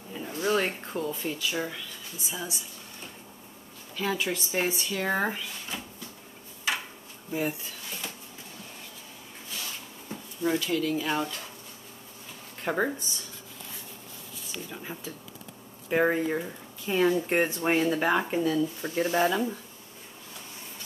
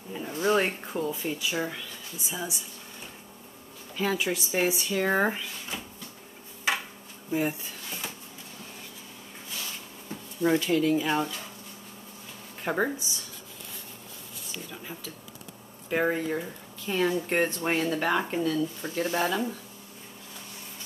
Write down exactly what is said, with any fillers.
And a really cool feature, this has pantry space here with rotating out cupboards, so you don't have to bury your canned goods way in the back and then forget about them.